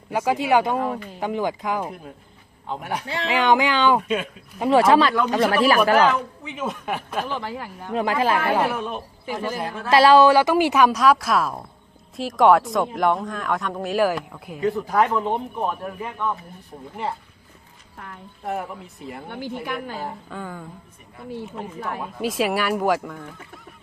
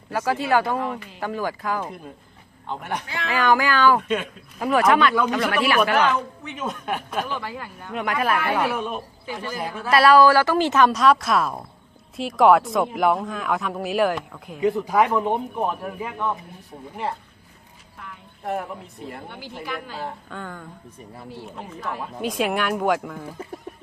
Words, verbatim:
แล้วก็ที่เราต้องตำรวจเข้าเอาไหมล่ะไม่เอาไม่เอาตำรวจชอบมัดตำรวจมาที่หลังตลอดวิ่งมาตำรวจมาที่หลังแล้วตำรวจมาที่หลังตลอดแต่เราเราต้องมีทำภาพข่าวที่กอดศพร้องไห้เอาทำตรงนี้เลยโอเคคือสุดท้ายพอล้มกอดอะไรเนี้ยก็มุมสูงเนี่ยตายเออก็มีเสียงแล้วมีที่กั้นไหมอ่ามีเสียงงานมีเปล่าวะมีเสียงงานบวชมา